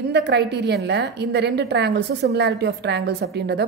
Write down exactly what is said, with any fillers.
இந்த கிரைட்டீரியனில் இந்த ரெண்டு ட்ரையாங்கிள்ஸும் சிமிலாரிட்டி ஆஃப் ட்ரையாங்கிள்ஸ் அப்படின்றத